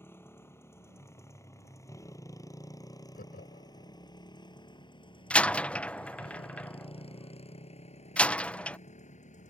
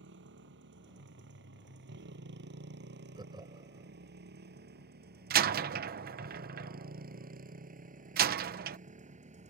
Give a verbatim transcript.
(no speech)